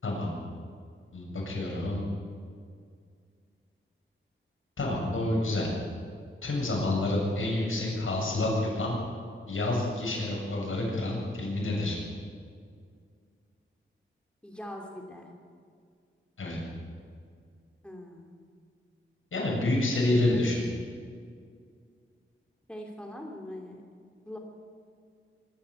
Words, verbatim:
Bakıyorum. Tamam, bu güzel. Tüm zamanların en yüksek hasılat yapan, yaz gişe rekorları kıran filmi nedir? Yaz bir de. Evet. Hımm. Yani büyük serileri düşün. Şey falan mı, hani?